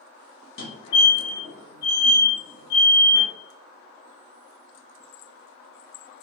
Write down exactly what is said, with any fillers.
(no speech)